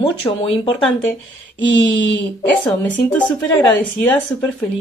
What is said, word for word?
mucho, muy importante. Y eso, me siento súper agradecida, súper feliz.